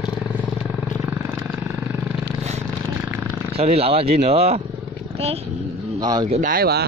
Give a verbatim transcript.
Sao đi lạo anh gì nữa? Đi. Rồi cái đáy bà.